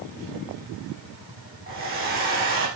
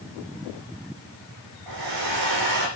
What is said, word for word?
(no speech)